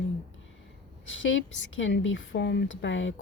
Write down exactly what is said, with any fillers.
Shapes can be formed by